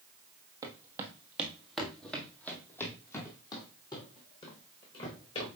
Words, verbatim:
(no speech)